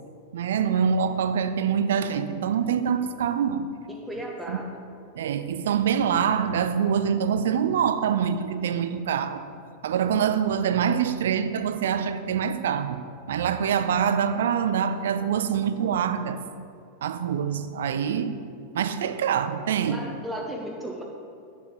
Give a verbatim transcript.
né? Não é um local que tem muita gente, então não tem tantos carros não. Em Cuiabá. É, e são bem largas as ruas, então você não nota muito que tem muito carro. Agora, quando as ruas é mais estreita, você acha que tem mais carro. Mas lá em Cuiabá dá para andar, porque as ruas são muito largas, as ruas. Aí, mas tem carro, tem. Lá, lá tem muito